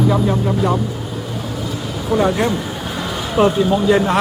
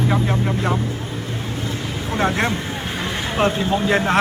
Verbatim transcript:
ย้ำย้ำย้ำย้ำข้าวหลามเข้มเปิดสี่โมงเย็นนะฮะ